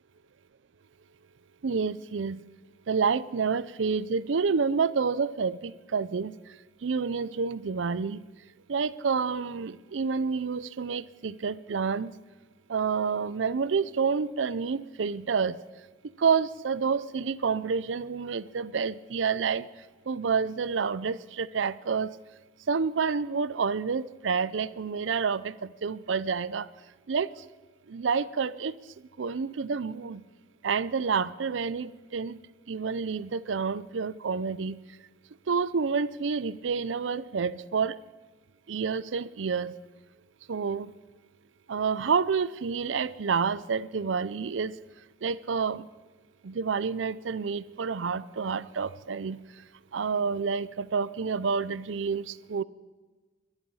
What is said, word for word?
Yes, yes. The light never fades. Do you remember those of epic cousins reunions during Diwali? Like um, even we used to make secret plans. Uh, memories don't uh, need filters because uh, those silly competition who makes the best diya light, who bursts the loudest crackers. Someone would always brag like मेरा rocket सबसे ऊपर जाएगा. Let's like it, it's going to the moon and the laughter when it didn't even leave the ground, pure comedy. So those moments we replay in our heads for years and years. So uh, how do you feel at last that Diwali is like uh, Diwali nights are made for heart to heart talks and uh, like uh, talking about the dreams, school